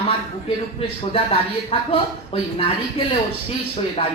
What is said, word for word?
আমার বুকের উপরে সোজা দাঁড়িয়ে থাকো, ওই নারিকেলেও শীষ হয়ে দাঁড়িয়ে